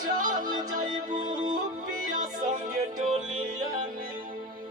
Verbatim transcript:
चल जाइबू पिया संगे डोलिया में।